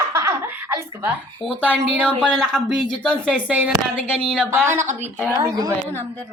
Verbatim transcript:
Alis ka ba? Puta, hindi naman pala naka-video to. Ang sesay na natin kanina pa. Ah, naka-video. Ay, naka-video ba yun?